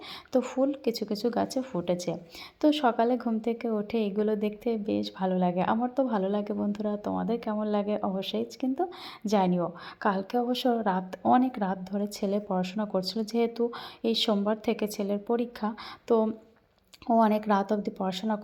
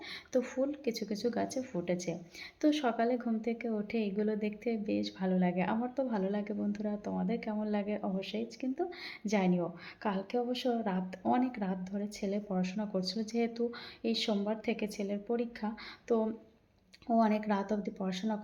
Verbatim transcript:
তো ফুল কিছু কিছু গাছে ফুটেছে। তো সকালে ঘুম থেকে উঠে এগুলো দেখতে বেশ ভালো লাগে। আমার তো ভালো লাগে বন্ধুরা, তোমাদের কেমন লাগে অবশ্যই কিন্তু জানিও। কালকে অবশ্য রাত অনেক রাত ধরে ছেলে পড়াশোনা করছিল, যেহেতু এই সোমবার থেকে ছেলের পরীক্ষা, তো ও অনেক রাত অবধি পড়াশোনা